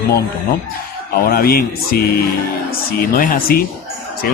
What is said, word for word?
monto, ¿no? Ahora bien, si, si no es así,